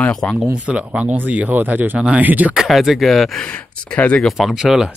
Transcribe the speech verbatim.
要还公司了，还公司以后他就相当于就开这个开这个房车了。